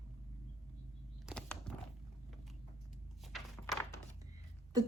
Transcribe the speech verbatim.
The